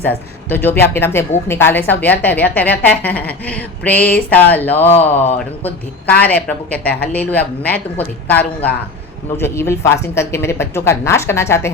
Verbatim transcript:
तो जो भी आपके नाम से भूख निकाले सब व्यर्थ है, व्यर्थ है, व्यर्थ है। Praise the Lord. उनको धिक्कार है। प्रभु कहता है हालेलुया, मैं तुमको धिक्कारूंगा। लोग जो इविल फास्टिंग करके मेरे बच्चों का नाश करना चाहते हैं